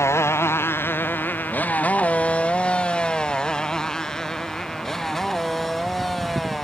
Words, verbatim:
(no speech)